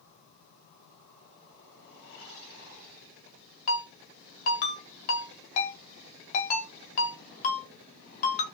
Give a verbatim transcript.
(no speech)